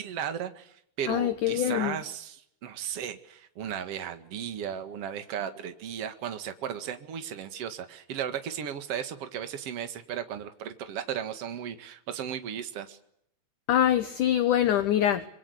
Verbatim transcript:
ladra, Ay, pero qué bien. quizás, no sé, una vez al día, una vez cada tres días, cuando se acuerda, o sea, es muy silenciosa. Y la verdad que sí me gusta eso porque a veces sí me desespera cuando los perritos ladran o son muy, o son muy bullistas. Ay, sí, bueno, mira.